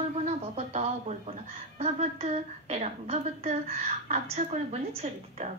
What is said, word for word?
বলবো না, ভবত বলবো না, ভবত এরকম ভবত আচ্ছা করে বলে ছেড়ে দিতে হবে।